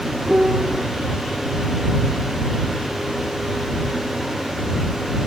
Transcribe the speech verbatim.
(no speech)